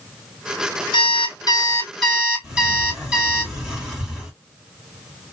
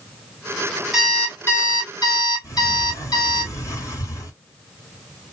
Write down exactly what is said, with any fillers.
(no speech)